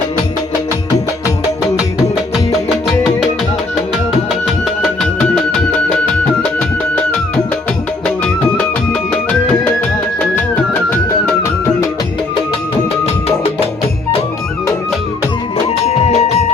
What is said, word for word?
(no speech)